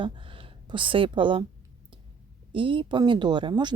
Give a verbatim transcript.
посипала. І помідори. Можна